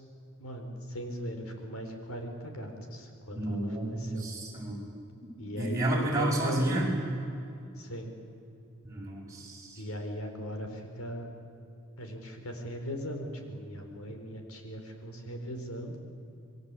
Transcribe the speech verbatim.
Mano, sem zoeira, ficou mais de quarenta gatos quando ela faleceu. Nossa. E E ela cuidava aí, sozinha? sim. E Nossa. aí agora fica. A gente fica se revezando, tipo, minha mãe e minha tia ficam se revezando.